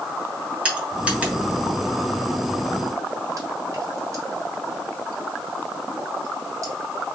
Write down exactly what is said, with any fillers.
(no speech)